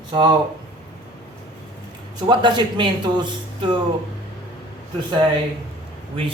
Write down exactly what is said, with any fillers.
So, so what does it mean to to to say